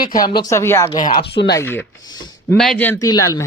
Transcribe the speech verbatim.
ठीक है, हम लोग सभी आ गए हैं। आप सुनाइए। मैं जयंती लाल में